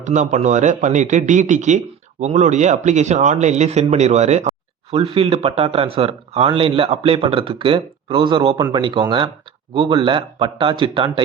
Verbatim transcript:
மட்டும்தான் பண்ணுவார். பண்ணிவிட்டு டிடிக்கு உங்களுடைய அப்ளிகேஷன் ஆன்லைன்லேயே சென்ட் பண்ணிடுவார். ஃபுல்ஃபீல்டு பட்டா ட்ரான்ஸ்ஃபர் ஆன்லைனில் அப்ளை பண்ணுறதுக்கு ப்ரௌசர் ஓப்பன் பண்ணிக்கோங்க. கூகுளில் பட்டா சிட்டான்னு